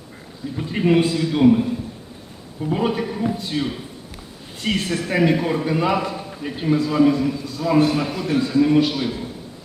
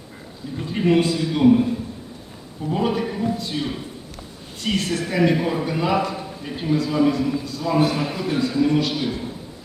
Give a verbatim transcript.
І потрібно усвідомити. Побороти корупцію в цій системі координат, в якій ми з вами, з вами знаходимося, неможливо.